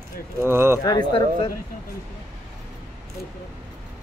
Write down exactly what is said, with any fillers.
Sir इस तरफ sir.